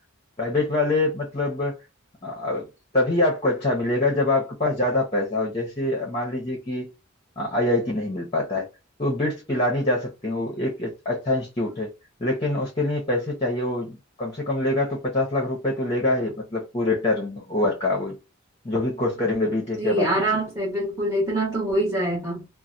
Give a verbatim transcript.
Private वाले मतलब अ, तभी आपको अच्छा मिलेगा जब आपके पास ज्यादा पैसा हो। जैसे मान लीजिए कि आई आई टी नहीं मिल पाता है, तो बिट्स पिलानी जा सकते हैं, वो एक अच्छा इंस्टीट्यूट है। लेकिन उसके लिए पैसे चाहिए, वो कम से कम लेगा तो पचास लाख रुपए तो लेगा ही, मतलब पूरे टर्म ओवर का, वो जो भी कोर्स करेंगे बीटेक या जी बाकी आराम चीज। से, बिल्कुल इतना तो हो ही जाएगा।